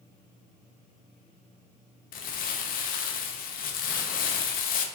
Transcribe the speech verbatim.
(no speech)